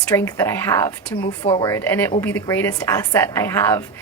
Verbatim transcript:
strength that I have to move forward, and it will be the greatest asset I have